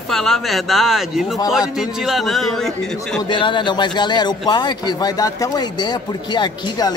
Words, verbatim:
Falar a verdade, ele não pode mentir lá não, hein? Não esconder nada não, mas galera, o parque vai dar até uma ideia, porque aqui, galera,